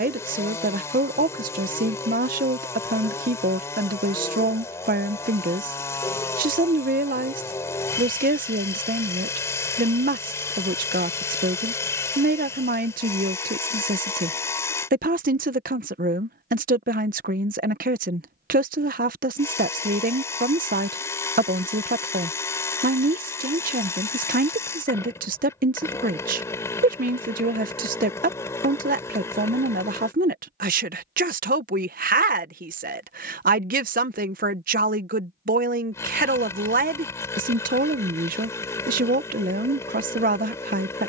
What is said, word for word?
So that a full orchestra seemed marshalled upon the keyboard under those strong, firm fingers. She suddenly realised, though scarcely understanding it, the must of which Garth had spoken, and made up her mind to yield to its necessity. They passed into the concert room and stood behind screens and a curtain, close to the half-dozen steps leading from the side up onto the platform. My niece, Jane Champion, has kindly consented to step into the bridge, which means that you will have to step up onto that platform in another half minute. I should just hope we had, he said. I'd give something for a jolly good boiling kettle of lead. She seemed taller than usual as she walked alone across the rather high platform.